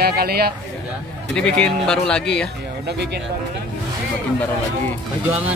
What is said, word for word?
Ya kali ya. Jadi bikin baru lagi ya. Ya udah bikin baru lagi. Bikin baru lagi. Perjuangan